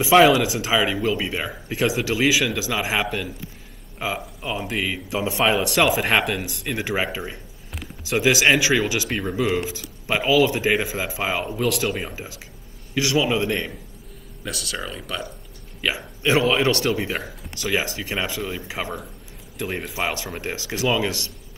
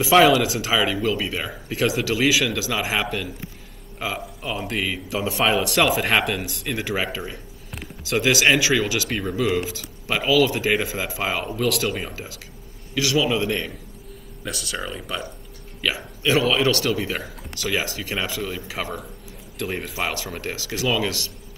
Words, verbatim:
the file in its entirety will be there, because the deletion does not happen uh, on the on the file itself. It happens in the directory. So this entry will just be removed, but all of the data for that file will still be on disk. You just won't know the name necessarily, but yeah, it'll it'll still be there. So yes, you can absolutely recover deleted files from a disk, as long as